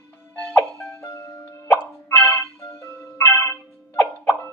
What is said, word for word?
(no speech)